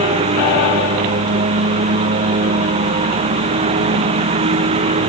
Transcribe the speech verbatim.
(no speech)